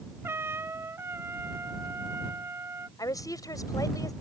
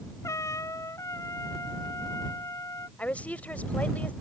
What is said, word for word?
I received her as politely as